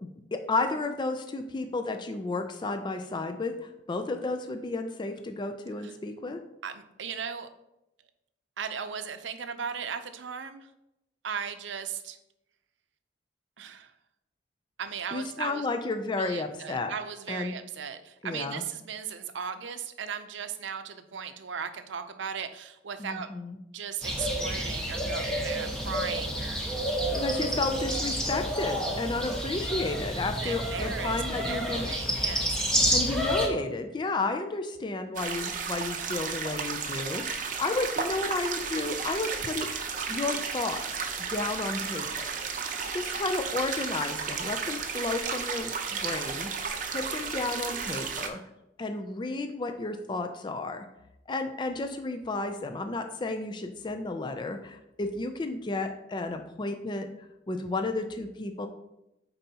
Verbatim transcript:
E either of those two people that you work side by side with, both of those would be unsafe to go to and speak with? Um, you know, I d I wasn't thinking about it at the time. I just I mean, I You was I sound was like you're really very upset. I upset, was very and upset. I mean, this yeah. has been since August, and I'm just now to the point to where I can talk about it without Mhm. just exploding or go you know, crying or Because you felt disrespected and unappreciated after Ve the very time that you've been very, yes. and humiliated. Yeah, I understand why you why you feel the way you do. I would you know what I would do? I would put it your thoughts down on paper. Just try to organize them, let them flow from your brain, put them down on paper, and read what your thoughts are, and and just revise them. I'm not saying you should send the letter. If you can get an appointment with one of the two people